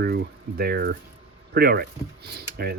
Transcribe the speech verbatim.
through there pretty all right. All right.